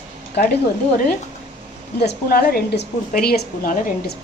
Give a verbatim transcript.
கடுகு வந்து ஒரு இந்த ஸ்பூனால் ரெண்டு ஸ்பூன், பெரிய ஸ்பூனால் ரெண்டு ஸ்பூன்